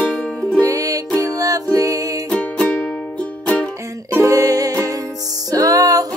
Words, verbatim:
make it lovely, and it's so